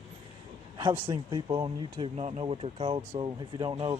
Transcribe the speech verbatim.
I've seen people on YouTube not know what they're called, so if you don't know